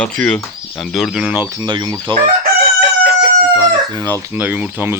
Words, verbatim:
Atıyor. Yani dördünün altında yumurta var. Bir tanesinin altında yumurtamız